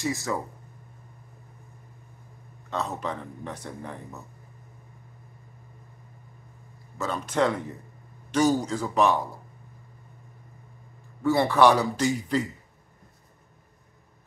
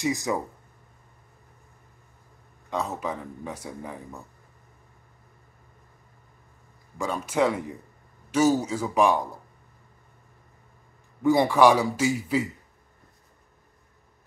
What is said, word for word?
Tiso. I hope I didn't mess that name up. But I'm telling you, dude is a baller. We're going to call him D V.